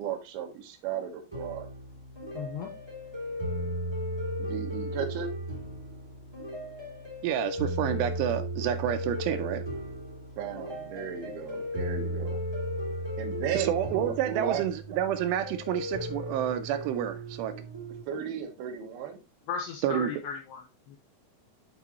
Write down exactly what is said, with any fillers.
flock shall be scattered abroad. Mm-hmm. Did you, did you catch it? Yeah, it's referring back to Zechariah thirteen, right? Bam. There you go. There you go. And then, so what, what was that? That was in that was in Matthew twenty-six. Uh, exactly where? So like thirty and thirty-one. Verses thirty, thirty, thirty-one.